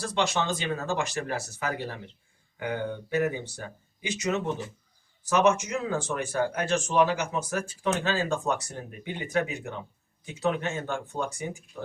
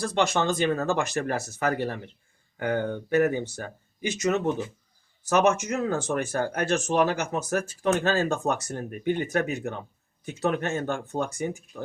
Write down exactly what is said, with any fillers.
Siz başlanğıc yemindən də başlaya bilərsiniz, fərq eləmir. E, belə deyim sizə. İlk günü budur. Sabahki günündən sonra isə əgər sularına qatmaq istəsə, Tiktoniklə endoflaksilindir. bir litrə bir qram. Tiktoniklə endoflaksilin